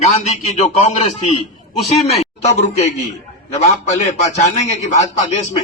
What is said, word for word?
गांधी की जो कांग्रेस थी उसी में तब रुकेगी जब आप पहले पहचानेंगे कि भाजपा देश में